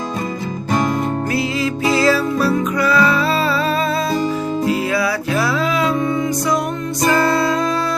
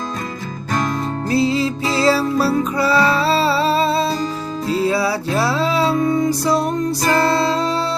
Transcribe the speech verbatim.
มีเพียงบางครั้งที่อาจยังสงสัย